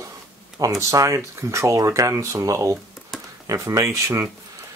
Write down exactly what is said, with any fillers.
On the side, controller again, some little information.